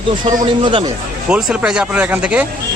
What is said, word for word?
তো সর্বনিম্ন দামে হোলসেল প্রাইসে আপনারা এখান থেকে